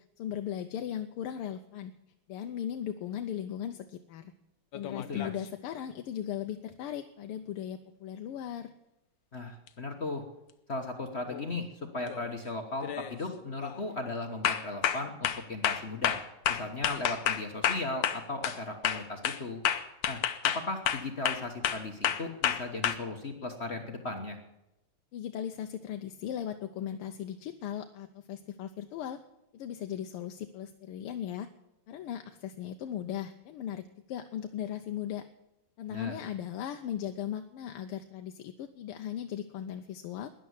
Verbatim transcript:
sumber belajar yang kurang relevan, dan minim dukungan di lingkungan sekitar. Generasi muda sekarang itu juga lebih tertarik pada budaya populer luar. Nah, benar tuh. Salah satu strategi nih supaya tradisi lokal tetap hidup menurutku adalah membuat relevan untuk generasi muda. Misalnya lewat media sosial atau acara komunitas itu. Nah, apakah digitalisasi tradisi itu bisa jadi solusi pelestarian ke depannya? Digitalisasi tradisi lewat dokumentasi digital atau festival virtual itu bisa jadi solusi pelestarian ya, karena aksesnya itu mudah dan menarik juga untuk generasi muda. Tantangannya Nah, adalah menjaga makna agar tradisi itu tidak hanya jadi konten visual,